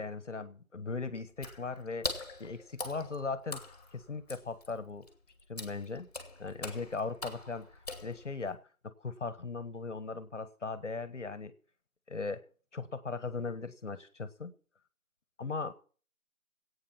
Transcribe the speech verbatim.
Yani mesela böyle bir istek var ve bir eksik varsa zaten kesinlikle patlar bu fikrim bence. Yani özellikle Avrupa'da falan bir de şey ya, kur farkından dolayı onların parası daha değerli yani, e, çok da para kazanabilirsin açıkçası. Ama